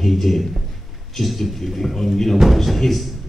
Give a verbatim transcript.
he did. Just to, on, you know, what was his